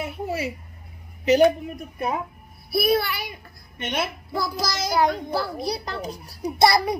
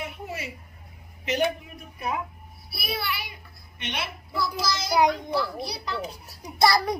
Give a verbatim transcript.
Ahoy. Caleb, umutot ka? Hiwain. Caleb? Pagkain ang bagyo tapos dami